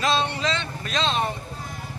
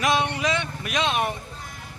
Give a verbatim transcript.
Ngon lên, mày nhớ